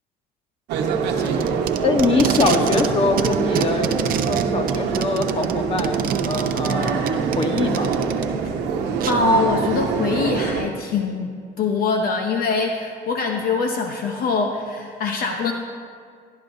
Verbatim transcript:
呃，你小学时候跟你的呃小学时候的好伙伴有什么呃回忆吗？啊，我觉得回忆还挺多的，因为我感觉我小时候，哎，傻不愣